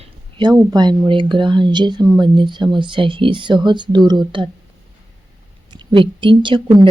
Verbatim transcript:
या उपायांमुळे ग्रहांशी संबंधित समस्याही सहज दूर होतात. व्यक्तींच्या कुंडलीत